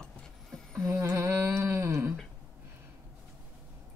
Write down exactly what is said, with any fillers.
음.